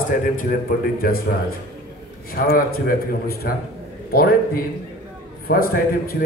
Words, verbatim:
Stadium ছিলেন পণ্ডিত যশরাজ। সারা রাত্রিব্যাপী অনুষ্ঠান। পরের দিন ফার্স্ট আইটেম ছিলেন